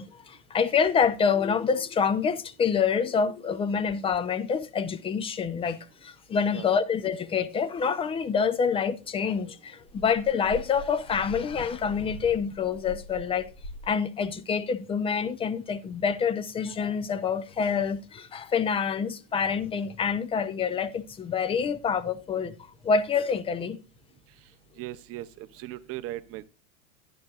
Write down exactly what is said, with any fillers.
I feel that uh, one of the strongest pillars of uh, women empowerment is education. Like when a girl is educated, not only does her life change, but the lives of her family and community improves as well. Like an educated woman can take better decisions about health, finance, parenting, and career. Like it's very powerful. What do you think, Ali? Yes, yes, absolutely right, Meg.